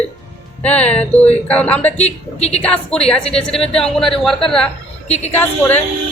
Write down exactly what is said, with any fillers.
হ্যাঁ তো কারণ আমরা কি কি কি কাজ করি আইসিডিএস এর মধ্যে অঙ্গনারী ওয়ার্কাররা কি কি কাজ করে